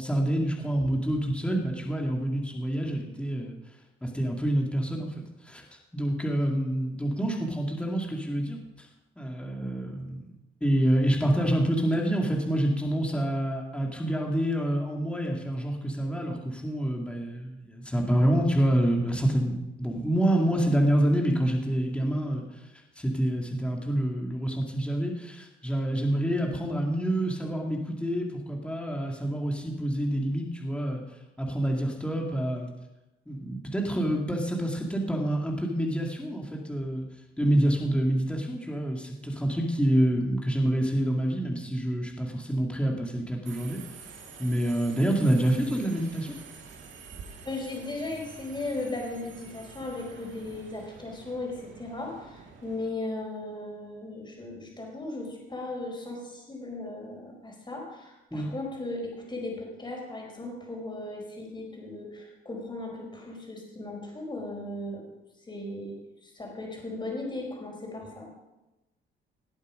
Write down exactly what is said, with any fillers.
Sardaigne, je crois, en moto toute seule, bah, tu vois, elle est revenue de son voyage, elle était, euh, bah, c'était un peu une autre personne en fait. Donc, euh, donc non, je comprends totalement ce que tu veux dire. Euh, et, et je partage un peu ton avis en fait. Moi, j'ai tendance à, à tout garder euh, en moi et à faire genre que ça va, alors qu'au fond, euh, bah, ça va pas vraiment, tu vois. Euh, certaines... Bon, moi, moi, ces dernières années, mais quand j'étais gamin, euh, c'était, c'était un peu le, le ressenti que j'avais. J'aimerais apprendre à mieux savoir m'écouter, pourquoi pas, à savoir aussi poser des limites, tu vois, apprendre à dire stop, à... peut-être, ça passerait peut-être par un, un peu de médiation, en fait, de médiation, de méditation, tu vois, c'est peut-être un truc qui, que j'aimerais essayer dans ma vie, même si je ne suis pas forcément prêt à passer le cap aujourd'hui. Mais euh, d'ailleurs, tu en as déjà fait, toi, de la méditation? euh, J'ai déjà essayé de la méditation avec des applications, et cetera. Mais euh, je, je t'avoue, je ne suis pas euh, sensible euh, à ça. Par mmh. contre, euh, écouter des podcasts, par exemple, pour euh, essayer de comprendre un peu plus ce qui m'entoure, euh, ça peut être une bonne idée, commencer par ça.